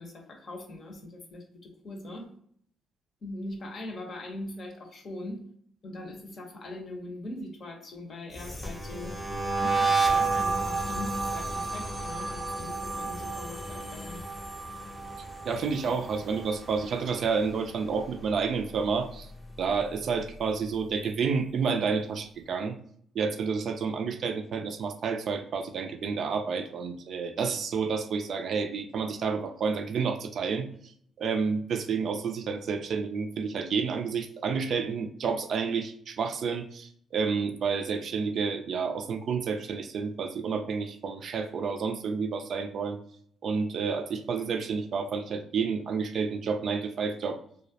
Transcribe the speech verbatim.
besser verkaufen, ne? Das sind ja vielleicht gute Kurse. Nicht bei allen, aber bei einigen vielleicht auch schon. Und dann ist es ja für alle eine Win-Win-Situation, weil er ist halt so... Ja, finde ich auch. Also wenn du das quasi... Ich hatte das ja in Deutschland auch mit meiner eigenen Firma. Da ist halt quasi so der Gewinn immer in deine Tasche gegangen. Jetzt, wenn du das halt so im Angestelltenverhältnis machst, teilst du halt quasi deinen Gewinn der Arbeit. Und äh, das ist so das, wo ich sage, hey, wie kann man sich darüber freuen, seinen Gewinn noch zu teilen? Ähm, deswegen aus der Sicht eines Selbstständigen finde ich halt jeden Angesicht Angestelltenjobs eigentlich Schwachsinn, ähm, weil Selbstständige ja aus einem Grund selbstständig sind, weil sie unabhängig vom Chef oder sonst irgendwie was sein wollen. Und äh, als ich quasi selbstständig war, fand ich halt jeden Angestelltenjob, nine to five Job